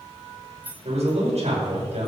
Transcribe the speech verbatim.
There was a little chapel that